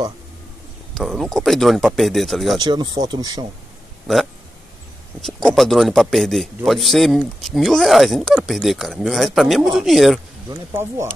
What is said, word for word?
Então, eu não comprei drone pra perder, tá ligado? Tá tirando foto no chão. Né? A gente não compra drone pra perder. Drone... Pode ser mil reais, eu não quero perder, cara. Mil reais pra mim é muito dinheiro. Drone é pra voar.